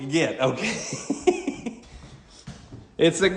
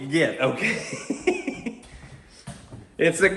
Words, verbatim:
Yeah, okay. It's a